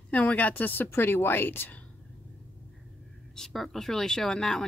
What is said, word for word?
And we got this a pretty white. Sparkle's really showing that one.